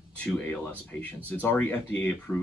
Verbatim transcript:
to A L S patients. It's already F D A approved